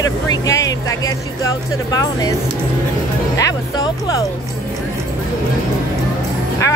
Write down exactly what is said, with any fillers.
The free games, I guess you go to the bonus. That was so close.